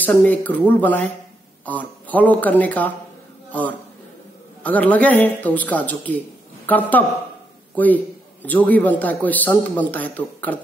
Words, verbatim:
में एक रूल बनाए और फॉलो करने का, और अगर लगे हैं तो उसका जो कि कर्तव्य, कोई जोगी बनता है, कोई संत बनता है तो कर्तव्य